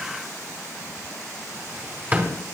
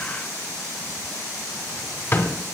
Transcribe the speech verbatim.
(no speech)